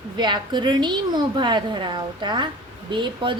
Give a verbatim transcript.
વ્યાકરણી મોભા ધરાવતા બે પદ